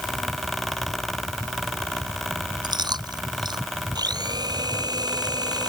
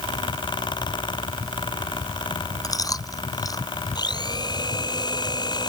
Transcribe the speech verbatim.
(no speech)